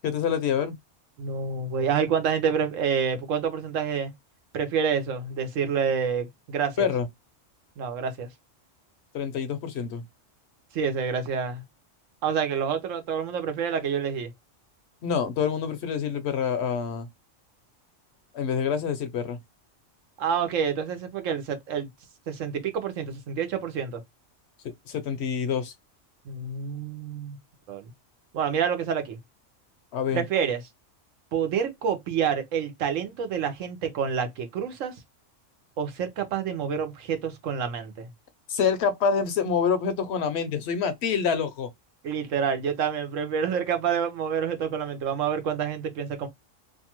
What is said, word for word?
¿Qué te sale a ti? A ver. No, güey. Ay, ¿cuánta gente, pref- eh, cuánto porcentaje prefiere eso? Decirle gracias. Perro, No, gracias. treinta y dos por ciento. Sí, ese, gracias. Ah, o sea, que los otros, todo el mundo prefiere la que yo elegí. No, todo el mundo prefiere decirle perra a... En vez de gracias, decir perra. Ah, ok, entonces ese fue que el, se- el sesenta y pico por ciento, sesenta y ocho por ciento. Sí, setenta y dos. Mm, lol. Bueno, mira lo que sale aquí. A ver. ¿Prefieres poder copiar el talento de la gente con la que cruzas o ser capaz de mover objetos con la mente? Ser capaz de se- mover objetos con la mente. Soy Matilda, loco. Literal, yo también prefiero ser capaz de mover objetos con la mente. Vamos a ver cuánta gente piensa como...